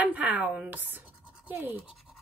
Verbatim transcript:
ten pounds. Yay!